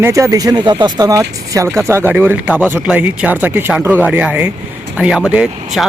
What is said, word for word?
पुण्याच्या दिशेने जात असताना चालकाचा गाडीवरील ताबा सुटला. ही चारचाकी शांट्रो गाडी आहे आणि यामध्ये चार